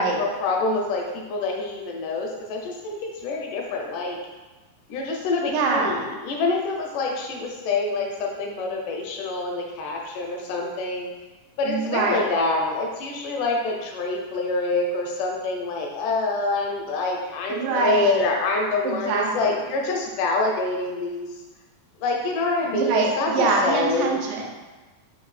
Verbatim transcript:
I have a problem with like people that he even knows because I just think it's very different. Like, you're just gonna become, Yeah. even if it was like she was saying like something motivational in the caption or something, but it's never Right. that. It's usually like a Drake lyric or something like, oh, I'm like, I'm great or Right. I'm the one. It's like, Exactly. you're just validating these, like, you know what I mean? It's Right. not to Yeah, the say, intention.